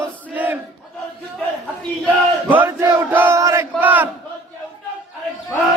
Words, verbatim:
মুসলিম গর্জে উঠো আরেকবার।